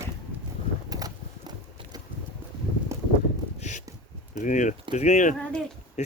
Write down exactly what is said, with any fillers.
Şşt. Düzgün yürü. Düzgün yürü. Hadi.